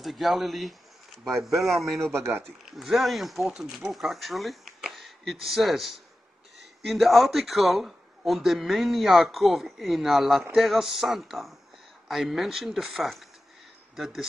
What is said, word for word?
The Galilee by Bellarmino Bagatti. Very important book actually. It says, in the article on the main Yaakov in La Terra Santa, I mentioned the fact that the